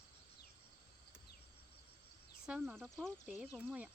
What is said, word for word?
Sao nó đã phố tệ của mày ạ.